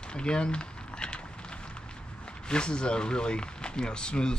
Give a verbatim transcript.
Again, this is a really, you know, smooth